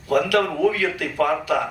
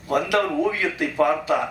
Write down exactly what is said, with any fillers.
வந்தவர் ஓவியத்தை பார்த்தார்.